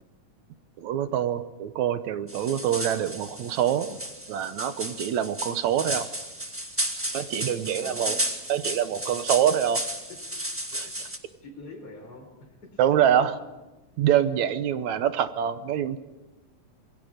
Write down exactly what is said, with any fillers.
Tuổi của tôi của cô trừ tuổi của tôi ra được một con số, và nó cũng chỉ là một con số thôi không? Nó chỉ đơn giản là một nó chỉ là một con số thôi không? Triết lý vậy không? Đúng rồi không? Đơn giản nhưng mà nó thật không? Nó